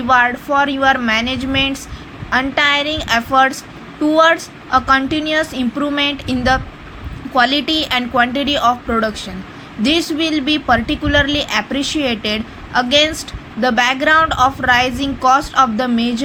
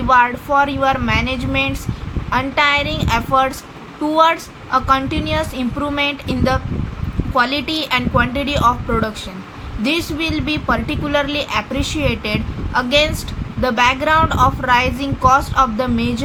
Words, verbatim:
reward for your management's untiring efforts towards a continuous improvement in the quality and quantity of production. This will be particularly appreciated against the background of rising cost of the major